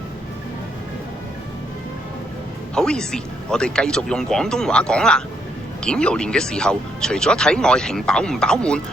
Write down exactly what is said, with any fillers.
好意思，我哋繼續用廣東話講啦。檢油年嘅時候，除咗睇外形飽唔飽滿，